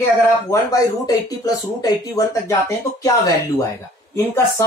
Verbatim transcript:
अगर आप one by root eighty plus root eighty one तक जाते हैं तो क्या वैल्यू आएगा, इनका सम